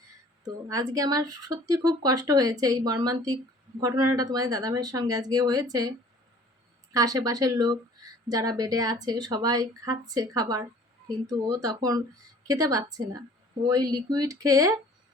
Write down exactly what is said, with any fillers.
তো আজকে আমার সত্যি খুব কষ্ট হয়েছে। এই মর্মান্তিক ঘটনাটা তোমাদের দাদাভাইয়ের সঙ্গে আজকে হয়েছে। আশেপাশের লোক যারা বেডে আছে সবাই খাচ্ছে খাবার, কিন্তু ও তখন খেতে পাচ্ছে না। ওই লিকুইড খেয়ে